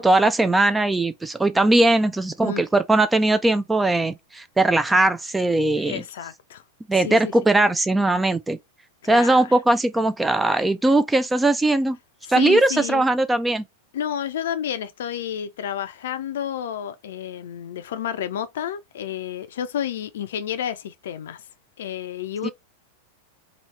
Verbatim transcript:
toda la semana y pues hoy también, entonces como mm. que el cuerpo no ha tenido tiempo de, de relajarse, de, Exacto. de, sí, de recuperarse sí. nuevamente. Entonces has dado un poco así como que, ah, ¿y tú qué estás haciendo? ¿Estás sí, libre o sí. estás trabajando también? No, yo también estoy trabajando eh, de forma remota. Eh, yo soy ingeniera de sistemas eh, y sí.